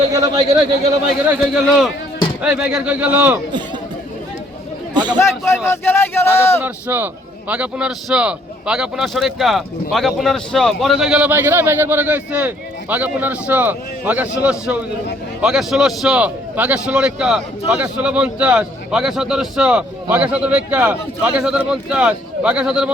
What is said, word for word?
গেল বাইকের কই গেল বাইকের কই গেল এই বাইকের কই গেল পাগা কই মাছ গেল গেল পনেরোশো পাগা পনেরোশো পাগা পনেরোশো রেখা পাগা পনেরোশো বড় কই গেল বাইকের বাইকের বড় কইছে পাগা পনেরোশো পাগা ষোলোশো পাগা ষোলোশো পাগা ষোলো রেখা পাগা ষোলো পঞ্চাশ পাগা সতেরোশো পাগা সতেরো রেখা পাগা সতেরো পঞ্চাশ পাগা সতেরো